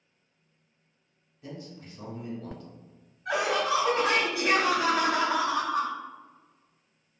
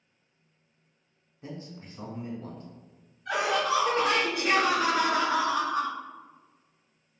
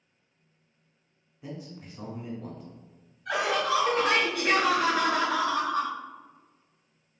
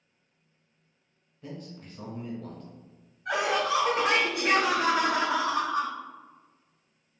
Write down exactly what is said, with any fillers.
Yes, I saw him at once. Oh my god!